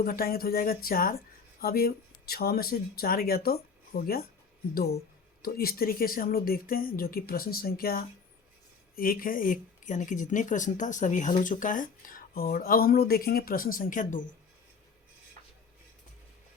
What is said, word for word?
घटाएंगे तो हो जाएगा चार। अब ये छः में से चार गया तो हो गया दो। तो इस तरीके से हम लोग देखते हैं, जो कि प्रश्न संख्या एक है, एक यानी कि जितने प्रश्न था सभी हल हो चुका है। और अब हम लोग देखेंगे प्रश्न संख्या दो।